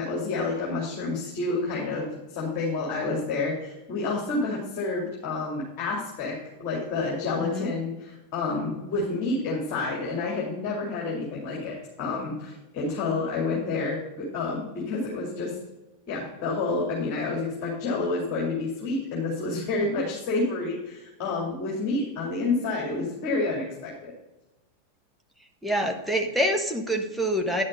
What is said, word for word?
was, yeah, like a mushroom stew kind of something while I was there. We also got served um, aspic, like the Mhm. gelatin um, with meat inside, and I had never had anything like it um, until I went there um, because it was just, yeah, the whole. I mean, I always expect Jello is going to be sweet, and this was very much savory um, with meat on the inside. It was very unexpected. Yeah, they they have some good food. I